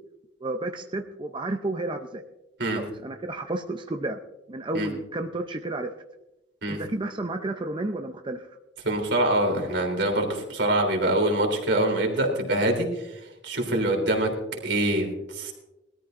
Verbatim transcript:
باك ستيب وابقى عارف هو هيلعب ازاي. خلاص انا كده حفظت اسلوب لعب من اول كام تاتش كده عرفت. انت اكيد بيحصل معاك كده في الروماني ولا مختلف؟ في المصارعة اه احنا عندنا برضو في المصارعة بيبقى أول ماتش كده، أول ما يبدأ تبقى هادي، تشوف اللي قدامك ايه،